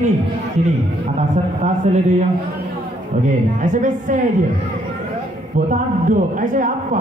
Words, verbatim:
Sini, sini, atas atas dia yang. Okey, I C B C je. Buat tak ada, I C apa?